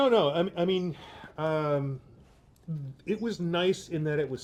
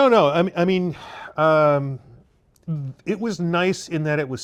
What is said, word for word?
No, no. I mean, I mean um, it was nice in that it was